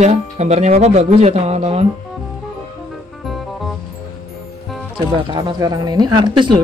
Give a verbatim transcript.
Ya, gambarnya Papa bagus ya teman-teman. Coba ke apa sekarang nih? Ini artis loh.